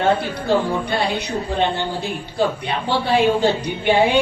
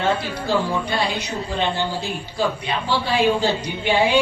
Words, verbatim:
इतकं मोठं आहे, शिवपुराणामध्ये इतकं व्यापक आहे, एवढं दिव्य आहे.